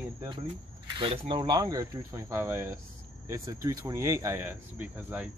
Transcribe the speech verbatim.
and W, but it's no longer a three twenty-five I S. It's a three twenty-eight I S because I